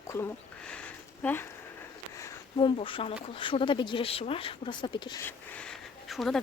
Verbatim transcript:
okulumun. Ve bomboş şu an okul. Şurada da bir giriş var. Burası da bir giriş. Şurada da